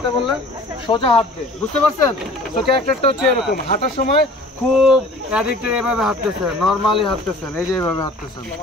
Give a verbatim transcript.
বললেন সোজা হাঁটবে, বুঝতে পারছেন? তো ক্যারেক্টারটা হচ্ছে এরকম, হাঁটার সময় খুব অ্যাডিক্টেড এভাবে হাঁটতেছেন, নর্মালি হাঁটতেছেন, এই যে এভাবে হাঁটতেছেন।